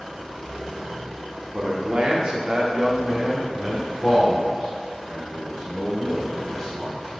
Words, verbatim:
But a glance at that young man meant volumes, and there was no more than this much.